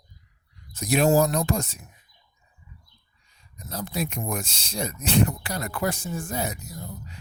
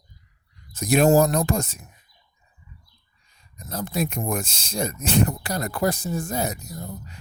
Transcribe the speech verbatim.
So you don't want no pussy. And I'm thinking, well, shit, what kind of question is that, you know?